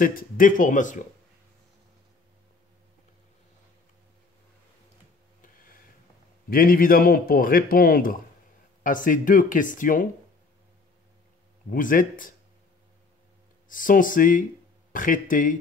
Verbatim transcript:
cette déformation. Bien évidemment, pour répondre à ces deux questions, vous êtes censé prêter